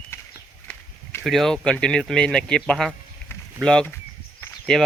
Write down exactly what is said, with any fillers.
Video continue तुम्ही नक्की पहा ब्लॉग.